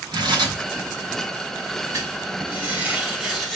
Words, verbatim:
(no speech)